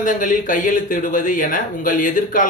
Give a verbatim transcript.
ஒப்பந்தங்களில் கையெழுத்திடுவது என உங்கள் எதிர்கால